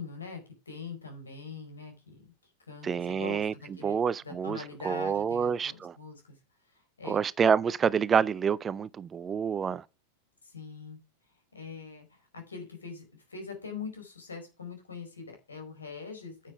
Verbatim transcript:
né, que tem também, né, que que canta. Você Tem, gosta tem daquele boas da músicas, tonalidade dele, gosto. das músicas? É. Gosto, tem a música dele Galileu que é muito boa. Sim. Eh, aquele que fez fez até muito sucesso, ficou muito conhecida, é o Régis, é